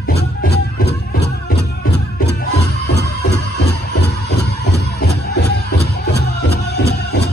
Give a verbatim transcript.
(no speech)